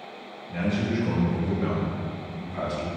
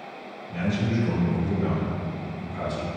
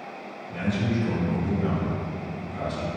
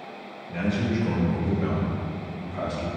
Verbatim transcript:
Manager Control Program.